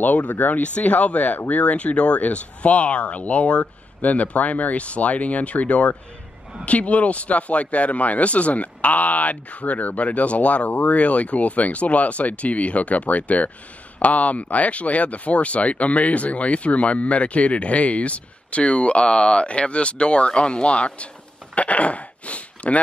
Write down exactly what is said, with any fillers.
low to the ground. You see how that rear entry door is far lower than the primary sliding entry door? Keep little stuff like that in mind. This is an odd critter, but it does a lot of really cool things. Little outside T V hookup right there. Um, I actually had the foresight, amazingly, through my medicated haze, to uh, have this door unlocked.